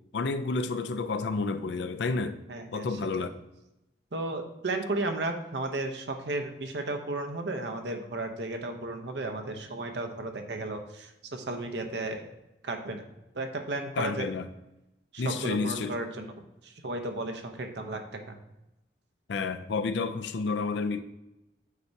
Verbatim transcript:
অনেকগুলো ছোট ছোট কথা মনে পড়ে যাবে, তাই না? হ্যাঁ কত হ্যাঁ ভালো সেটাই। লাগবে। তো প্ল্যান করি আমরা, আমাদের শখের বিষয়টাও পূরণ হবে, আমাদের ঘোরার জায়গাটাও পূরণ হবে, আমাদের সময়টাও ধরো দেখা গেল সোশ্যাল মিডিয়াতে কাটবে না। তো একটা প্ল্যান করা কাটবে যায় না। শখগুলো নিশ্চয়ই পূরণ নিশ্চয়ই। করার জন্য। সবাই তো বলে শখের দাম লাখ টাকা। হ্যাঁ, হবিটাও খুব সুন্দর আমাদের।